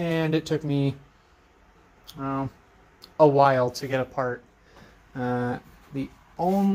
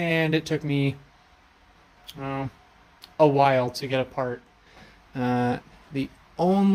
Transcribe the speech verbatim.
and it took me uh, a while to get apart. Uh, the only